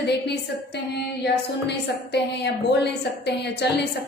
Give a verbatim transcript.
देख नहीं सकते हैं या सुन नहीं सकते हैं या बोल नहीं सकते हैं या चल नहीं सकते